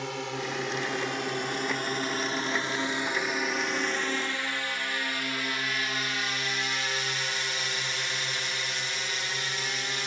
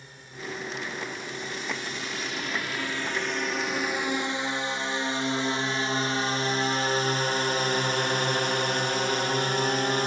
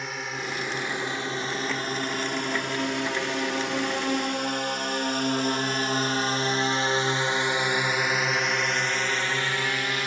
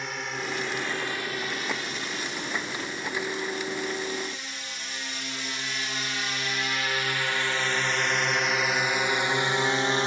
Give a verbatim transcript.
(no speech)